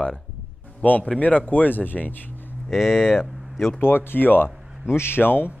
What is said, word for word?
Bom, primeira coisa, gente, é, eu tô aqui, ó, no chão,